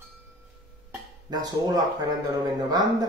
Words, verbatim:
Da solo a quarantanove e novanta